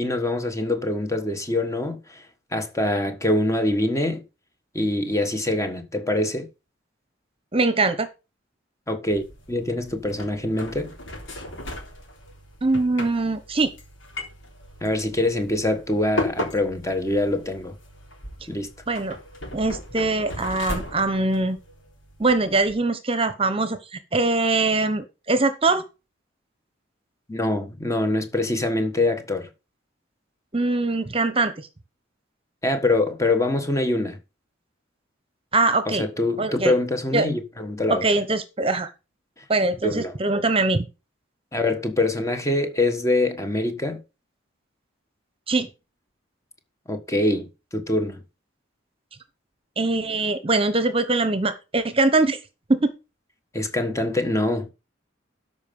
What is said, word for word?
Y nos vamos haciendo preguntas de sí o no hasta que uno adivine y, y así se gana. ¿Te parece? Me encanta. Ok, ¿ya tienes tu personaje en mente? Mm, sí, A ver, si quieres empieza tú a, a preguntar, yo ya lo tengo. Listo. bueno, este, am, am, bueno, ya dijimos que era famoso. Em, ¿es actor? No, no, no es precisamente actor. Mm, cantante. Ah, pero, pero vamos una y una. Ah, ok, O sea, tú, tú ok. preguntas Yo, una y yo pregunto la ok, otra. entonces, ajá. Bueno, Entonces entonces va. pregúntame a mí. A ver, ¿tu personaje es de América? Sí. Ok, tu turno. Eh, bueno, entonces voy con la misma. ¿Es cantante? ¿Es cantante? No.